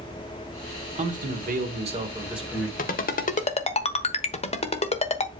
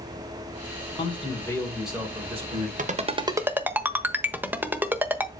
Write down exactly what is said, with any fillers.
Pumpkin availed himself of this permission.